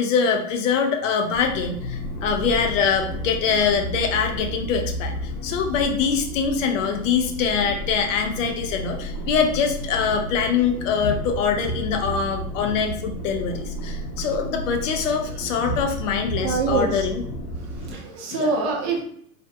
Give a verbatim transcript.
preser- preserved uh, bargain, uh, we are uh, get uh, they are getting to expire. So by these things and all these t- t- anxieties and all, we are just uh, planning uh, to order in the uh, online food deliveries. So the purchase of sort of mindless Uh, yes. ordering. So, uh, if